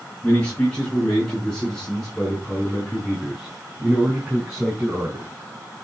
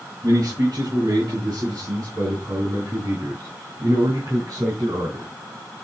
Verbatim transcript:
Many speeches were made to the citizens by the parliamentary leaders, in order to excite their ardor.